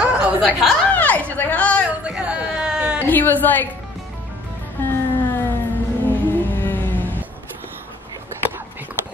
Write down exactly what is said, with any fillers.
I was like, hi. She's like, hi. I was like, hi. And he was like, hi.